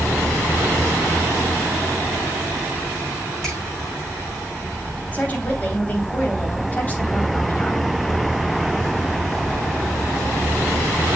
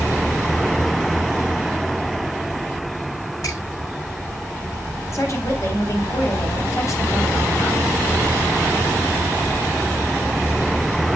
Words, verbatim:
Sergeant Whitley moving orderly, touch the front line.